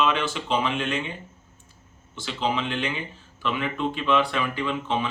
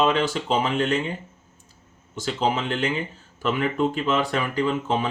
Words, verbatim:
power है उसे common ले लेंगे उसे कॉमन ले लेंगे तो हमने टू की पावर सेवेंटी वन कॉमन